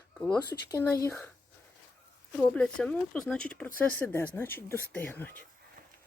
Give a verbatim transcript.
полосочки на їх робляться. Ну, то, значить, процес іде, значить, достигнуть.